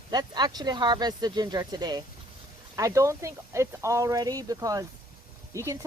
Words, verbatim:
Let's actually harvest the ginger today. I don't think it's all ready because you can tell